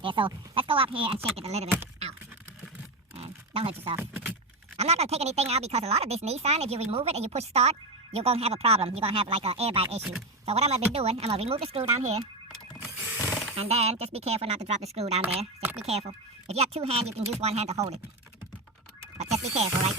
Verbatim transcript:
Yeah, so let's go up here and shake it a little bit out. And don't hurt yourself. I'm not going to take anything out because a lot of this Nissan, if you remove it and you push start, you're going to have a problem. You're going to have like an airbag issue. So what I'm going to be doing, I'm going to remove the screw down here. And then just be careful not to drop the screw down there. Just be careful. If you have two hands, you can use one hand to hold it. But just be careful right